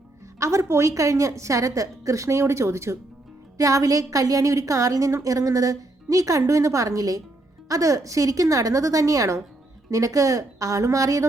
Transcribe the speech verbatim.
അവർ പോയി കഴിഞ്ഞ് ശരത് കൃഷ്ണയോട് ചോദിച്ചു, രാവിലെ കല്യാണി ഒരു കാറിൽ നിന്നും ഇറങ്ങുന്നത് നീ കണ്ടു എന്ന് പറഞ്ഞില്ലേ? അത് ശരിക്കും നടന്നത് തന്നെയാണോ? നിനക്ക് ആളുമാറിയതോ